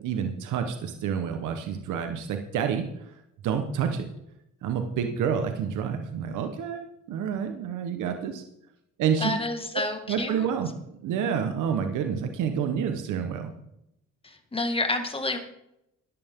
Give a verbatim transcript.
even touch the steering wheel while she's driving. She's like, "Daddy, don't touch it. I'm a big girl. I can drive." I'm like, "Okay, all right, all right, you got this." And she That is so went pretty cute. well. Yeah. Oh my goodness, I can't go near the steering wheel. No, you're absolutely